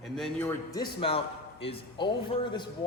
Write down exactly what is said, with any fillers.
And then your dismount is over this wall.